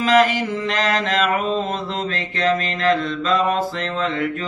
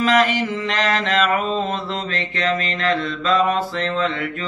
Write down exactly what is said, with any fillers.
إنا نعوذ بك من البرص والجنون